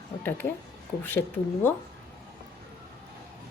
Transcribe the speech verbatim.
ওটাকে কুরুশে তুলব।